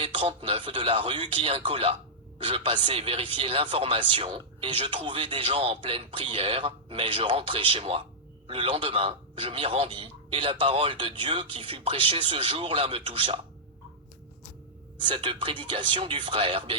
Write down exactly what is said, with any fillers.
trente-neuf de la rue Kiankola. Je passais vérifier l'information, et je trouvais des gens en pleine prière, mais je rentrais chez moi. Le lendemain, je m'y rendis, et la parole de Dieu qui fut prêchée ce jour-là me toucha. Cette prédication du frère